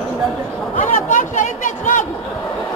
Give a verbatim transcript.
Ana, patrz, ej, piec rogu!